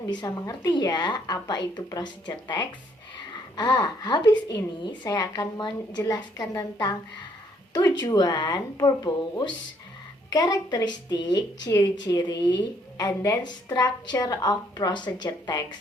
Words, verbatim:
Bisa mengerti ya apa itu procedure text? Ah, habis ini saya akan menjelaskan tentang tujuan, purpose, karakteristik, ciri-ciri, and then structure of procedure text.